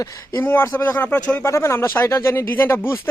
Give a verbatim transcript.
imo হোয়াটসঅ্যাপে যখন আপনারা ছবি পাঠাবেন আমরা শাড়িটার জানি ডিজাইনটা বুঝতে